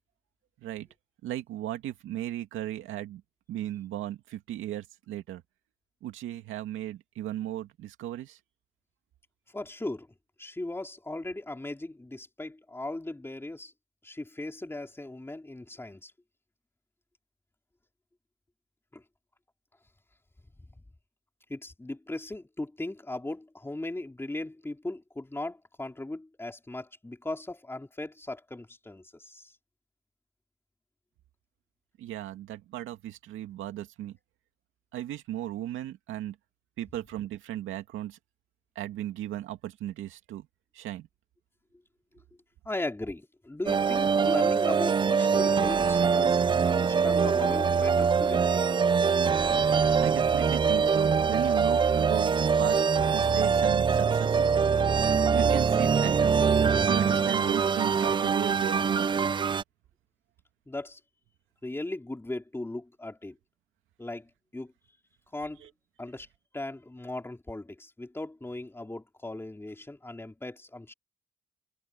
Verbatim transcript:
Right. Like, what if Mary Curry had been born fifty years later? Would she have made even more discoveries? For sure, she was already amazing despite all the barriers she faced as a woman in science. It's depressing to think about how many brilliant people could not contribute as much because of unfair circumstances. Yeah, that part of history bothers me. I wish more women and people from different backgrounds had been given opportunities to shine. I agree. Do you think learning about history helps us understand the world better today? I definitely think so. When you know about past mistakes and successes, you can see patterns and understand reasons. That's really good way to look at it. Like you can't understand modern politics without knowing about colonization and empires and